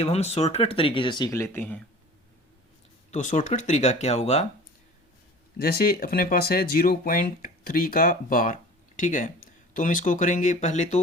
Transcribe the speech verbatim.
अब हम शॉर्टकट तरीके से सीख लेते हैं। तो शॉर्टकट तरीका क्या होगा, जैसे अपने पास है ज़ीरो पॉइंट थ्री का बार, ठीक है, तो हम इसको करेंगे पहले तो